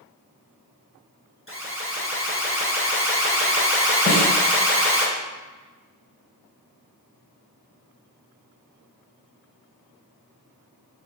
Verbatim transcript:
(no speech)